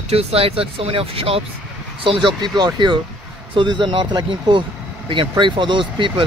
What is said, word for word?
two sides are so many of shops, so much of people are here. So this is the North Lakingpur. We can pray for those people.